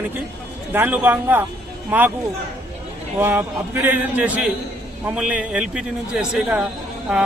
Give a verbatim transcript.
దానిలో భాగంగా మాకు అప్గ్రేడేషన్ చేసి మమ్మల్ని ఎల్పిటి నుంచి ఎస్ఐగా